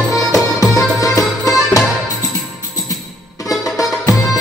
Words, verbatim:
(no speech)